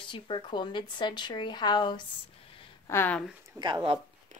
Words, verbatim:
super cool mid-century house. Um, we got a little